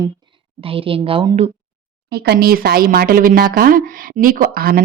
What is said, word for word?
ధైర్యంగా ఉండు. ఇక నీ సాయి మాటలు విన్నాక నీకు ఆనందం